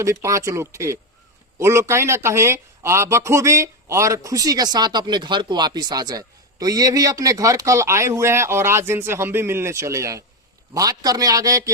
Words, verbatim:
भी पांच लोग थे। वो लोग कहीं ना कहीं बखूबी और खुशी के साथ अपने घर को वापिस आ जाए। तो ये भी अपने घर कल आए हुए हैं और आज इनसे हम भी मिलने चले आए, बात करने आ गए कि